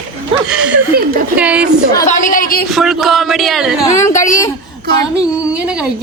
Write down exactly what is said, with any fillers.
Full കോമഡിയാണ്. ഇങ്ങനെ കഴിക്കും.